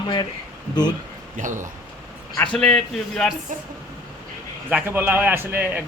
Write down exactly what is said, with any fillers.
আমের দুধ আসলে যাকে বলা হয় আসলে